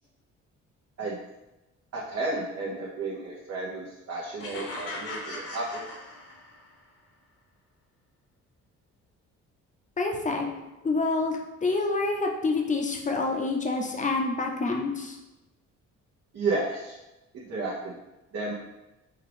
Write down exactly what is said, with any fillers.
I'd attend and I bring a friend who's passionate or new to the topic. Perfect. Well, tailor activities for all ages and backgrounds. Yes, interactive them